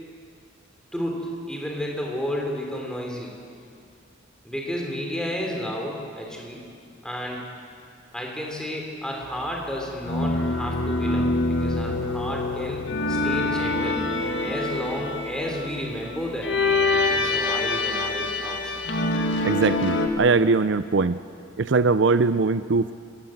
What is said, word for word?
truth even when the world become noisy, because media is loud actually, and I can say our heart does not have to be loud, because our heart can stay gentle, and as long as we remember that we can survive the noise outside. Exactly. I agree on your point. It's like the world is moving too